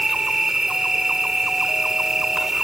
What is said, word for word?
(no speech)